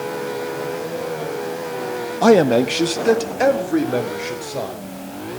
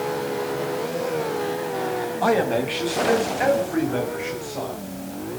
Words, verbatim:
I am anxious that every member should sign.